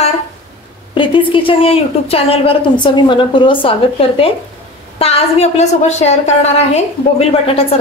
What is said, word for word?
प्रीतीज kitchen या YouTube चॅनलवर तुमचं मी मनपूर्वक स्वागत करते। तर आज मी आपल्यासोबत शेअर करणार आहे बोंबील बटाट्याचा